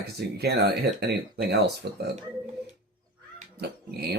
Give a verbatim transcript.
because you can't uh, hit anything else with that. Nope.